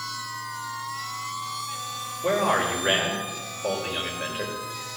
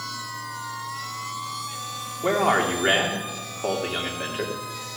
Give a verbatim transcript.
"Where are you, Ram?" called the young inventor.